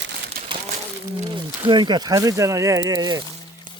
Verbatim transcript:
음, 그러니까 다르잖아. 예, 예, 예.